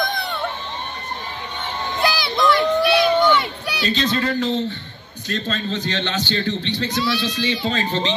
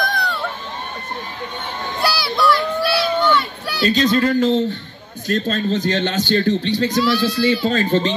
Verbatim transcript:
In case you don't know, Slay Point was here last year too. Please make some noise for Slay Point for being